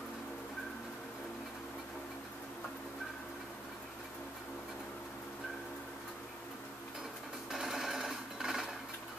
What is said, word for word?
(no speech)